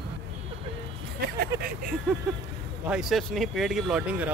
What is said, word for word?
भाई से अपनी पेट की प्लॉटिंग करा।